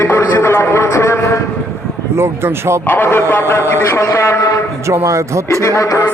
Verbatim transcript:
পরিচিত লাভ করেছেন। লোকজন সব আমাদের জমায়েত হচ্ছে।